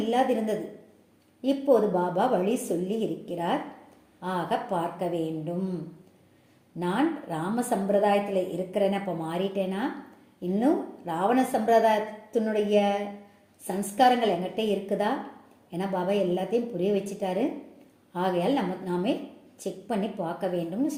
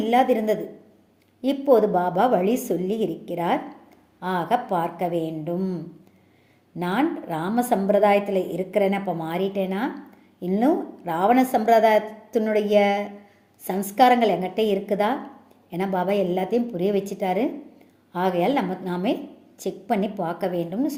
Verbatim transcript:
இல்லாதிருந்தது. இப்போது பாபா வழி சொல்லி இருக்கிறார். ஆக பார்க்க வேண்டும். நான் ராம சம்பிரதாயத்தில் இருக்கிறேன்னா இப்போ மாறிட்டேனா, இன்னும் ராவண சம்பிரதாயத்தினுடைய சம்ஸ்காரங்கள் என்கிட்ட இருக்குதா? ஏன்னா பாபா எல்லாத்தையும் புரிய வச்சிட்டாரு. ஆகையால் நம்ம நாமே செக் பண்ணி பார்க்க வேண்டும்.